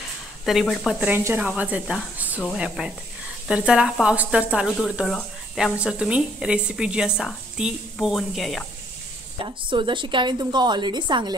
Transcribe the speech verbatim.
तरी पण पत्र्यांचे आवाज येता सो हे पळयत. तर चला पावस तर चालू उरतलो त्यानुसार तुम्ही रेसिपी जी आसा ती पळोवन घेया. सो जशी की हांवें तुमकां ऑलरेडी सांगलें